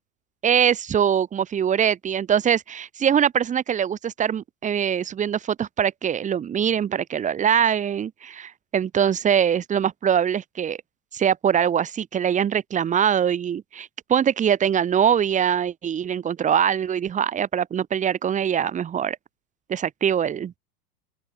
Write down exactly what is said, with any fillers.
Eso, como Figuretti. Entonces, si es una persona que le gusta estar eh, subiendo fotos para que lo miren, para que lo halaguen, entonces lo más probable es que sea por algo así, que le hayan reclamado y que ponte que ya tenga novia y, y le encontró algo y dijo, ay, ya para no pelear con ella, mejor desactivo el,